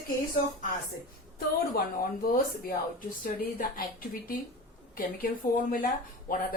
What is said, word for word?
case of acid. Third one onwards, we have to study the activity, chemical formula, what are the